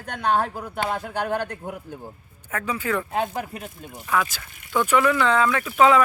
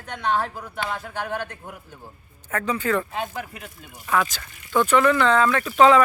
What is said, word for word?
না হয় গরু যা বাসার গাড়ি ভাড়া দিয়ে ঘুরত নেব, একদম ফেরত, একবার ফেরত নেব। আচ্ছা তো চলুন আমরা একটু তলা